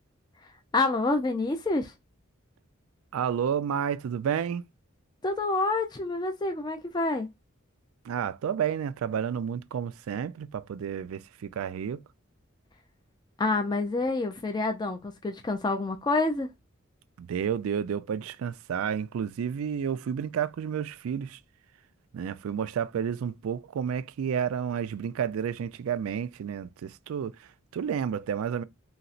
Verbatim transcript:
Alô, Vinícius? Alô, Mai, tudo bem? Tudo ótimo, e você, como é que vai? Ah, tô bem, né? Trabalhando muito como sempre para poder ver se fica rico. Ah, mas e aí, o feriadão, conseguiu descansar alguma coisa? Deu, deu, deu para descansar. Inclusive, eu fui brincar com os meus filhos, né? Fui mostrar para eles um pouco como é que eram as brincadeiras de antigamente, né? Não sei se tu, tu lembra até mais ou menos.